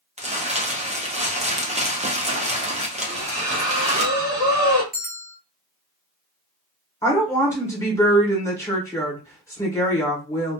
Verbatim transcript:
I don't want him to be buried in the churchyard, Snegiryov wailed.